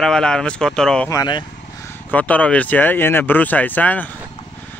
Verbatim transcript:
Arabalarimiz kattaroq, mana kattaroq versiya, yana Brus aytsan.